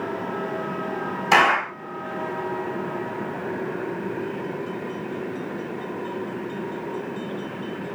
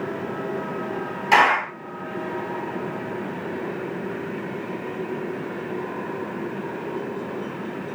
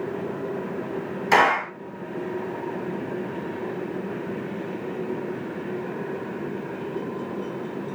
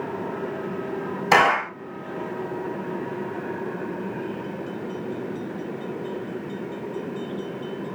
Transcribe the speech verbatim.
(no speech)